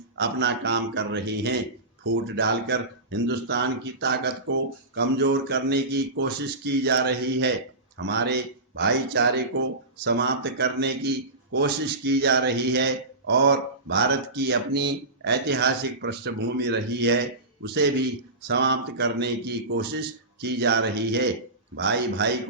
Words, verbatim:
अपना काम कर रहे हैं। फूट डालकर हिंदुस्तान की ताकत को कमजोर करने की कोशिश की जा रही है। हमारे भाईचारे को समाप्त करने की कोशिश की जा रही है और भारत की अपनी ऐतिहासिक पृष्ठभूमि रही है उसे भी समाप्त करने की कोशिश की जा रही है। भाई भाई